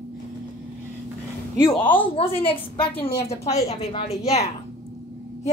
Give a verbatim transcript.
You all wasn't expecting me to play, everybody, yeah.